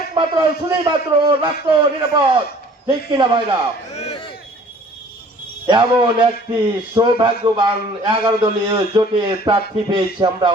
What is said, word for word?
একমাত্র শুধুই মাত্র রাষ্ট্র নিরাপদ, ঠিক কিনা ভাইরা? এমন একটি সৌভাগ্যবান এগারো দলীয় জোটের প্রার্থী পেয়েছি আমরা।